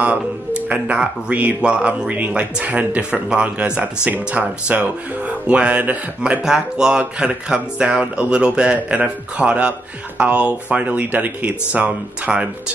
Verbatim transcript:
um, and not read while I'm reading like ten different mangas at the same time. So when my backlog kind of comes down a little bit and I've caught up, I'll finally dedicate some time to